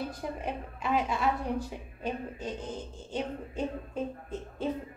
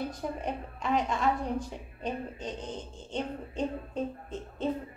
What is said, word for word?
A gente, a, a gente,